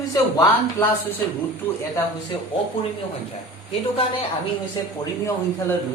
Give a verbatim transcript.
হৈছে one plus হৈছে root two এটা হৈছে অপৰিমেয় সংখ্যা। সেইটো কাৰণে আমি হৈছে পৰিমেয় সংখ্যালৈ